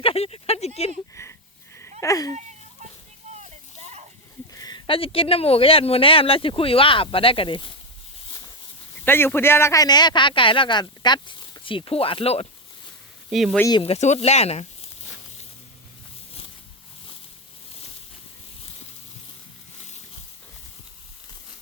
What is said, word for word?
เขาจะกินเขาจะกินน้ำหมูก็ยันหมูแนมแล้วจะคุยว่าปะได้กันดิแต่อยู่ผู้เดียวแล้วใครแน่ขาไก่แล้วก็กัดฉีกผู้อัดโลดอิ่มบ่อิ่มก็สุดแล้วนะ